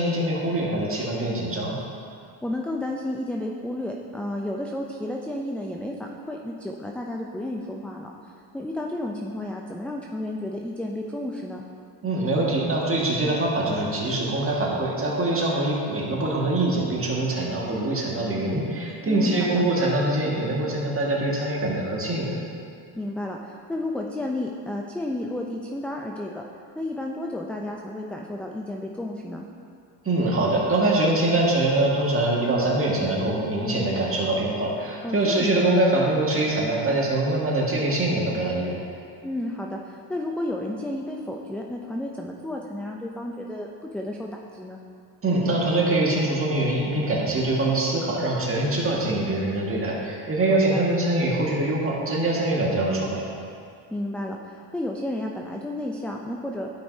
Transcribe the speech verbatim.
意见被忽略，让气氛变得紧张。我们更担心意见被忽略，呃，有的时候提了建议呢也没反馈，那久了大家就不愿意说话了。那遇到这种情况呀，怎么让成员觉得意见被重视呢？嗯，没问题。那最直接的方法就是及时公开反馈，在会议上回应每个不同的意见，并说明采纳或不会采纳的原因。定期公布采纳的建议，也能够增强大家对参与感和信任。明白了。那如果建立呃建议落地清单儿这个，那一般多久大家才会感受到意见被重视呢？嗯，好的。刚开始用清单时呢，通常一到三个月才能够明显的感受到变化。只有持 OK，续的公开反馈和持续采纳，大家才会慢慢的建立信任和表达意愿。嗯，好的。那如果有人建议被否决，那团队怎么做才能让对方觉得不觉得受打击呢？嗯，那团队可以清楚说明原因，并感谢对方的思考，让全员知道建议被认真对待，也可以邀请他们参与后续的优化，增加参与感这样的说法。明白了。那有些人呀本来就内向，那或者